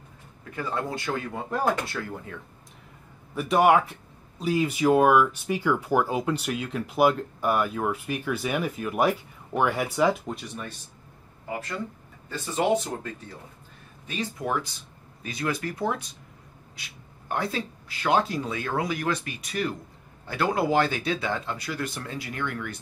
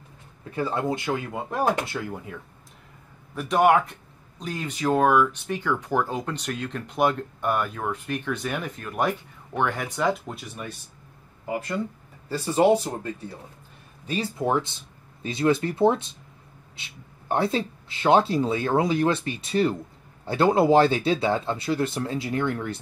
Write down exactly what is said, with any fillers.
because I won't show you one. Well, I can show you one here. The dock leaves your speaker port open so you can plug uh, your speakers in if you would like, or a headset, which is a nice option. This is also a big deal. These ports, these U S B ports, I think shockingly are only U S B two. I don't know why they did that. I'm sure there's some engineering reason.